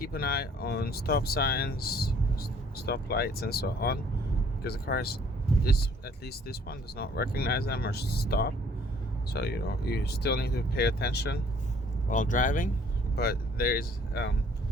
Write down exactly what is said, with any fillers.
Keep an eye on stop signs, stop lights, and so on, because the cars, this at least this one does not recognize them or stop. So you know you still need to pay attention while driving, but there's um,